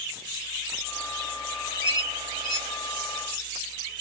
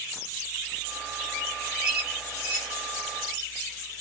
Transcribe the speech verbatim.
(no speech)